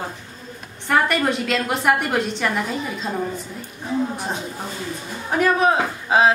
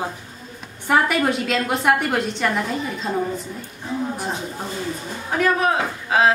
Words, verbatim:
सातै बजी बिहानको सातै बजी चाहिँ अन्त कहीँ खाना आउनु छ है। अनि अब